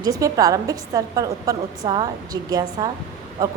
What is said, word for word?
जिसमें प्रारंभिक स्तर पर उत्पन्न उत्साह, जिज्ञासा और